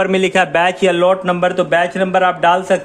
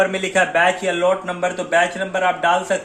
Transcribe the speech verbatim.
में लिखा है बैच या लॉट नंबर, तो बैच नंबर आप डाल सकते